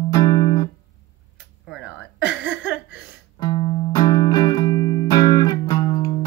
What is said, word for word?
Or not.